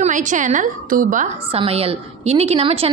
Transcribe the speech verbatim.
my channel Tuba Samayal. இன்னைக்கு நம்ம